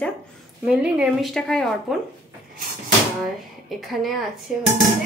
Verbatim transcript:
Mainly নিরামিষটা খায় অর্পণ। আর এখানে আছে হচ্ছে